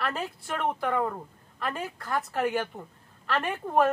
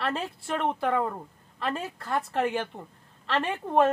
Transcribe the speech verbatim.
अनेक चढ उतारावरून, अनेक खाच काळग्यातून, अनेक वळ